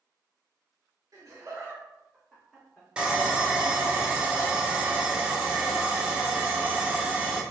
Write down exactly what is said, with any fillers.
(no speech)